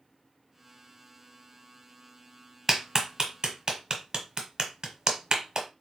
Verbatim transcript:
(no speech)